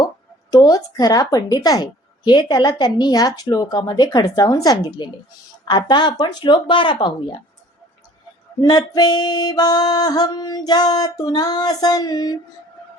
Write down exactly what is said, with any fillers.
तोच खरा पंडित आहे हे त्याला त्यांनी या श्लोकामध्ये खडसावून सांगितलेले. आता आपण श्लोक बारा पाहूया. नत्वेवाहं जातुनासन्